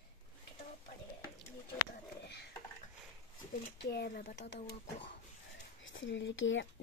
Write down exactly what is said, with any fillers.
Kenapa deh lucu tadi? Sedikit apa tahu aku sedikit